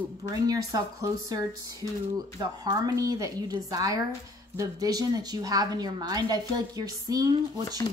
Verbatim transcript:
bring yourself closer to the harmony that you desire, the vision that you have in your mind. I feel like you're seeing what you